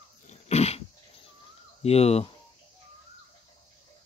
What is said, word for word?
यो